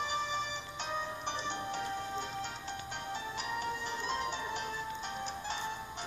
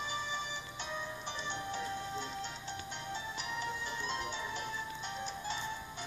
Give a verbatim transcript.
(no speech)